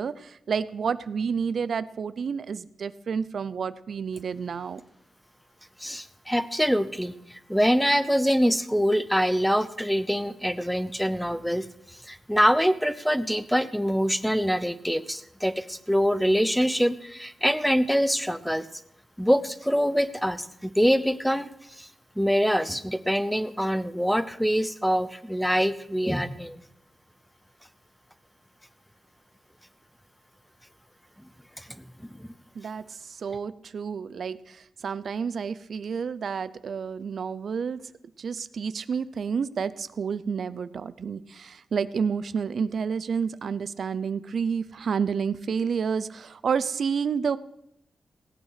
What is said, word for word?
Like what we needed at fourteen is different from what we needed now. Absolutely. When I was in school, I loved reading adventure novels. Now I prefer deeper emotional narratives that explore relationship and mental struggles. Books grow with us. They become mirrors depending on what phase of life we are in. That's so true. Like sometimes I feel that uh, novels just teach me things that school never taught me, like emotional intelligence, understanding grief, handling failures, or seeing the